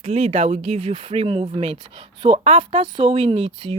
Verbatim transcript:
lead that will give you free movement. So after sewing it, you